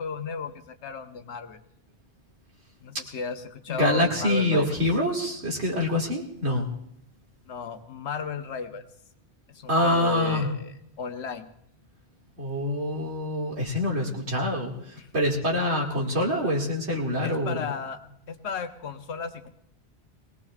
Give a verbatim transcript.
juego nuevo que sacaron de Marvel. No sé si has escuchado. ¿Galaxy of Heroes? ¿Es que algo así? No. No, Marvel Rivals. Es un ah. juego de, online. Oh, ese no lo he escuchado. ¿Pero es para consola o es en celular? Es, o... para, es para consolas y